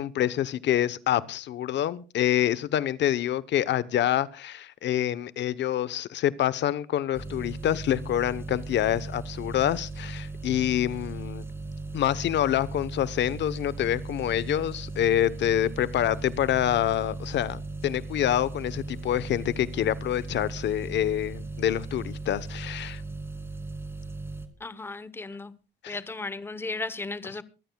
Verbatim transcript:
un precio así que es absurdo. Eh, eso también te digo que allá em, ellos se pasan con los turistas, les cobran cantidades absurdas y mm, más si no hablas con su acento, si no te ves como ellos, eh, te prepárate para, o sea, tener cuidado con ese tipo de gente que quiere aprovecharse eh, de los turistas. Ajá, entiendo. Voy a tomar en consideración entonces